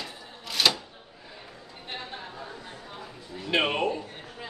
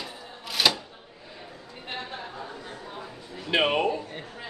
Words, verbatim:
No.